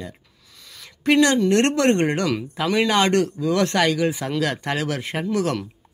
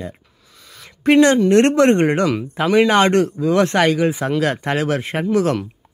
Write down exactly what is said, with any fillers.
பின்னர் நிருபர்களிடம் தமிழ்நாடு விவசாயிகள் சங்க தலைவர் சண்முகம்